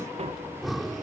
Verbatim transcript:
(no speech)